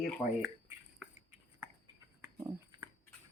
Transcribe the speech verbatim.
ไป